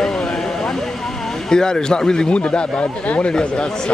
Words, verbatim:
Either that or he's not really wounded that bad. One or the other.